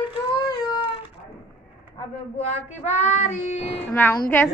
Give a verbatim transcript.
अब बुआ की बारी। मैं आऊंगी कैसे?